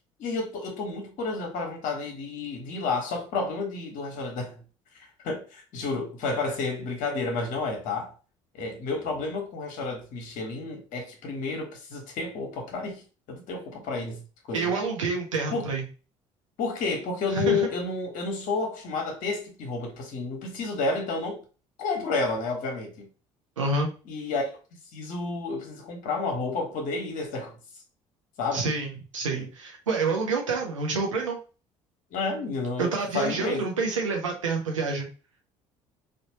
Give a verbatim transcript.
E aí eu tô, eu tô muito curioso para a vontade de, de ir lá. Só que o problema de, do restaurante. Juro, vai parecer brincadeira, mas não é, tá? É, meu problema com o restaurante Michelin é que primeiro eu preciso ter roupa pra ir. Eu não tenho roupa pra ir, essa Eu coisa. aluguei um terno pra Por, ir. por quê? Porque eu não, eu não, eu não sou acostumado a ter esse tipo de roupa. Tipo assim, não preciso dela, então eu não compro ela, né? Obviamente. Aham. E aí eu preciso, eu preciso comprar uma roupa pra poder ir nesse negócio. Sabe? Sim, sim. Ué, eu aluguei um terno, eu não tinha roupa pra ir, não. É, menino, Eu eu tava faria o viajando, eu não mesmo. pensei em levar terno pra viagem.